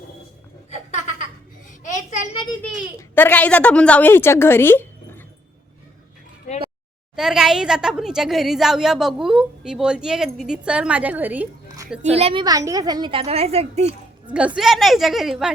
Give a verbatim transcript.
ए चल ना दीदी. तर गाईज आता आपण जाऊया हिच्या घरी. तर गाईज आता आपण हिच्या घरी जाऊया. बघू ही बोलतीये का दीदी चल माझ्या घरी. हिला मी भांडी घासायला नाही आता काय सांगते. घसूया ना हिच्या घरी.